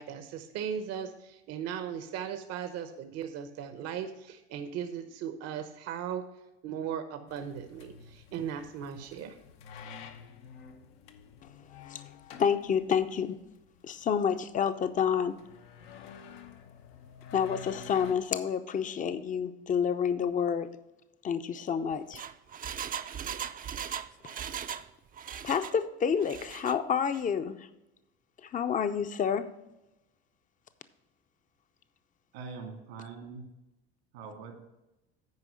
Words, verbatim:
that sustains us and not only satisfies us, but gives us that life and gives it to us how more abundantly. And that's my share. Thank you. Thank you so much, Elder Dawn. That was a sermon, so we appreciate you delivering the word. Thank you so much. Pastor Felix, how are you? How are you, sir? I am fine. How about